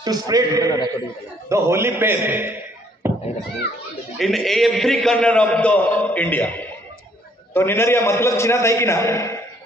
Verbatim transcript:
to spread the holy faith in every corner of the India. तो निनरिया मतलब चिना था कि ना